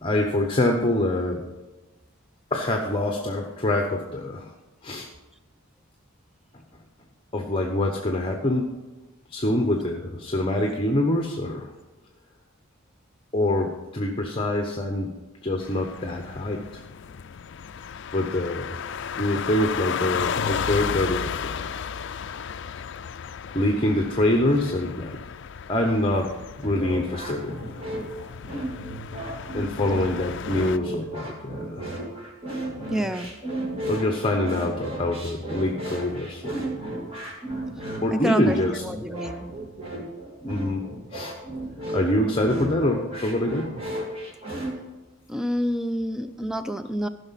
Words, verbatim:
I, for example, uh, have lost our track of the of like what's gonna happen soon with the cinematic universe, or or to be precise, I'm just not that hyped with the new things like uh, I heard that it's leaking the trailers, and like, I'm not really interested in, in following that news, or like, Yeah, uh, or just finding out about the leaked trailers, or I can even understand just. what you mean. Mm, are you excited for that, or for what again? Mm, not, l- not